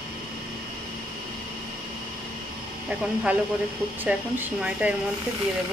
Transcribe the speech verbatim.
এখন ভালো করে ফুটছে, এখন সিমাইটা এর মধ্যে দিয়ে দেব।